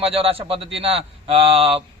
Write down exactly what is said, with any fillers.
माझ्यावर अशा पद्धतीनं